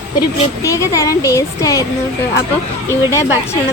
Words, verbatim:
ഒരു പ്രത്യേക തരം ടേസ്റ്റ് ആയിരുന്നു കേട്ടോ. അപ്പോൾ ഇവിടെ ഭക്ഷണം